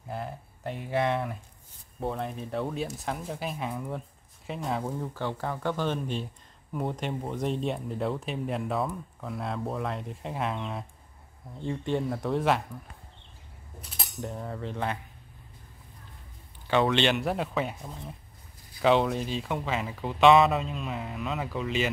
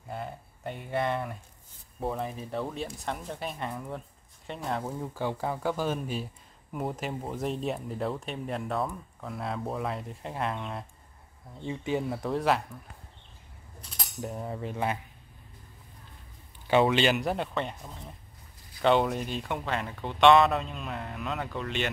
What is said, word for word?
Đấy, tay ga này. Bộ này thì đấu điện sẵn cho khách hàng luôn. Khách nào có nhu cầu cao cấp hơn thì mua thêm bộ dây điện để đấu thêm đèn đóm. Còn à, bộ này thì khách hàng à, ưu tiên là tối giản để về làm. Cầu liền rất là khỏe các bạn nhé. Cầu này thì không phải là cầu to đâu, nhưng mà nó là cầu liền.